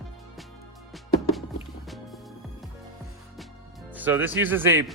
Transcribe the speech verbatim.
So this uses a